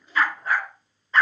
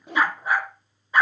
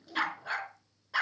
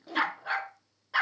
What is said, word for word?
(no speech)